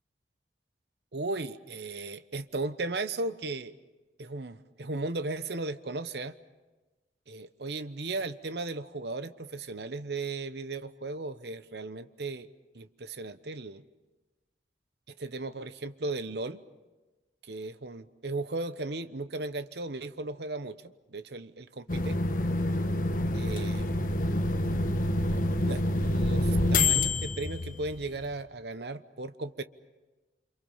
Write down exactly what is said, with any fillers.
Uy, eh, es todo un tema eso que es un, es un mundo que a veces uno desconoce, ¿ah? Eh, hoy en día el tema de los jugadores profesionales de videojuegos es realmente impresionante. El- este tema, por ejemplo, del LOL, que es un, es un juego que a mí nunca me enganchó, mi hijo lo juega mucho, de hecho él, él compite. Eh, la- los tamaños de premios que pueden llegar a, a ganar por competir.